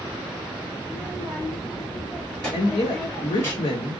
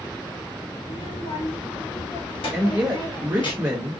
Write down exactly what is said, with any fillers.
And yeah, Richmond